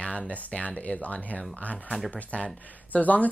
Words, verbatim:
and the stand is on him one hundred percent. So as long as